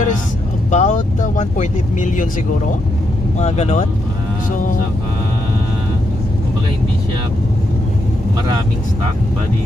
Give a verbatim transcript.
There's about uh, one point eight million siguro, mga ganon. Uh, so, saka, kumbaga hindi siya maraming stock, bali